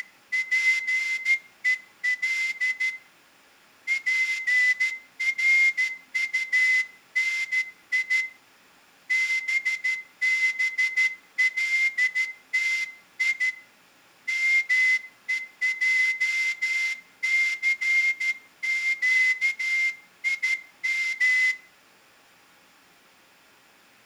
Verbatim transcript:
(no speech)